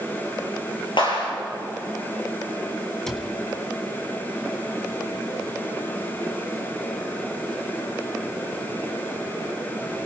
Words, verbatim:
(no speech)